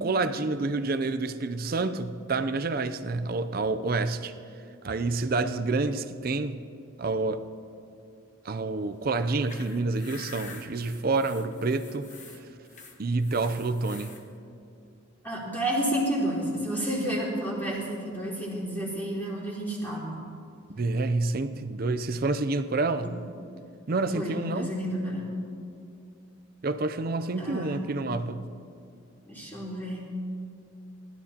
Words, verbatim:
coladinho do Rio de Janeiro e do Espírito Santo tá Minas Gerais, né? Ao, ao oeste. Aí cidades grandes que tem ao, ao coladinho aqui em Minas e Rio são Juiz de Fora, Ouro Preto e Teófilo Otoni. Ah, B R cento e dois. Se você ver pela B R cento e dois, cento e dezesseis é onde a gente tava. B R cento e dois? Vocês foram seguindo por ela? Não era cento e um, não? Eu tô achando uma cento e um ah, aqui no mapa. Deixa eu ver.